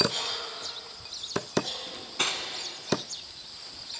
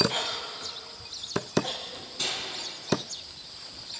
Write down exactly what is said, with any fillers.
(no speech)